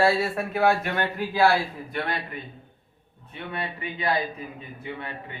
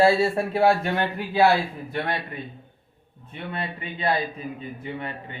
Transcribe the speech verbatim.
के बाद ज्योमेट्री क्या आई थी, ज्योमेट्री ज्योमेट्री क्या आई थी इनकी, ज्योमेट्री